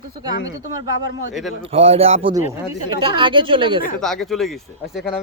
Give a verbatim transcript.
আমি তো তোমার বাবার মত এটা আপু দিব এটা আগে চলে গেছে এটা তো আগে চলে গেছে আচ্ছা এখানে